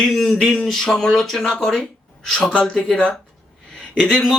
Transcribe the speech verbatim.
দিন দিন সমালোচনা করে সকাল থেকে রাত। এদের